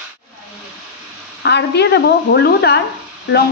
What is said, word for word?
আর দিয়ে দেবো হলুদ আর লঙ্কা।